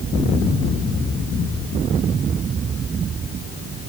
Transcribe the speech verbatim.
(no speech)